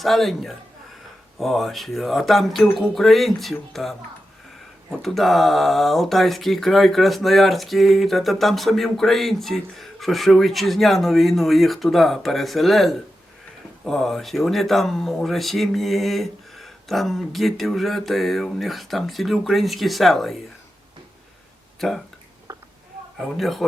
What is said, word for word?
населення. Ось, а там кілька українців там. От туди Алтайський край, Красноярський, та, та там самі українці, що ще в вітчизняну війну їх туди переселили. Ось, і вони там вже сім'ї, там діти вже, та, у них там цілі українські села є. Так. А у них